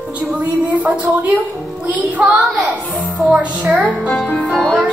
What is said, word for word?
Would you believe me if I told you? We promise. For sure. For